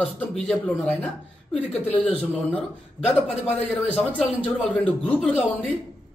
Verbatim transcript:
ప్రస్తుతం బీజేపీలో ఉన్నారు, ఆయన వీరికి తెలుగుదేశంలో ఉన్నారు. గత పది పది ఇరవై సంవత్సరాల నుంచి వాళ్ళు రెండు గ్రూపులుగా ఉండి